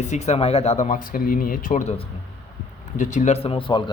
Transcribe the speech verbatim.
basics है, हमारे ज़्यादा मार्क्स के लिए नहीं है, छोड़ दो उसको, जो चिल्लर से वो सॉल्व कर